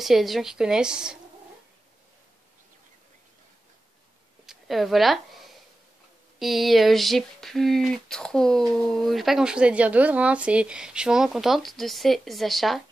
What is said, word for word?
S'il y a des gens qui connaissent. Euh, voilà. Et euh, j'ai plus trop... J'ai pas grand chose à dire d'autre. Hein. Je suis vraiment contente de ces achats.